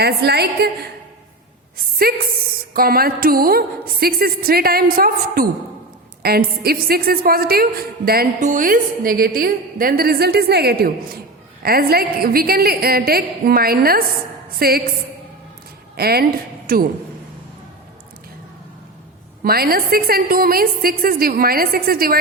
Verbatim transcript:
as like six comma two, six is three times of two. And if six is positive, then two is negative, then the result is negative. As like we can uh, take minus six and two. Minus six and two means six is minus six is divided